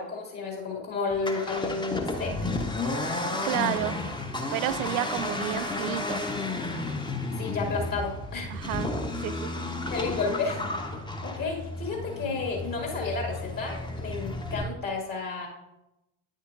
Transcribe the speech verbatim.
¿Cómo se llama eso? Como, como el, el steak. Claro, pero sería como bien frito. Sí, ya aplastado. Ajá, sí, sí. Qué bien golpe. Ok, fíjate que no me sabía la receta. Me encanta esa